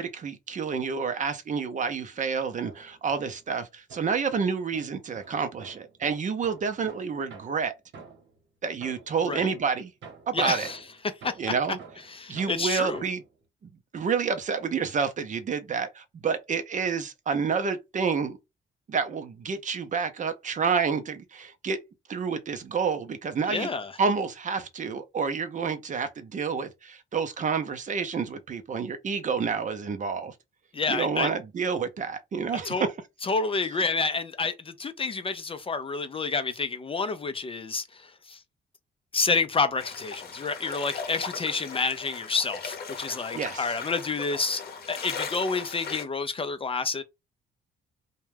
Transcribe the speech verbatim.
ridiculing you or asking you why you failed and all this stuff. So now you have a new reason to accomplish it. And you will definitely regret that you told Right. anybody Yeah. about it. You know, you It's will true. be really upset with yourself that you did that. But it is another thing that will get you back up trying to get through with this goal because now you Yeah. almost have to, or you're going to have to deal with those conversations with people and your ego now is involved. Yeah, You I don't I want to deal with that, you know? to totally agree. And I and I the two things you mentioned so far really, really got me thinking. One of which is setting proper expectations. You're you're like expectation managing yourself, which is like, all Yes. right, I'm gonna do this. Uh, If you go in thinking rose-colored glasses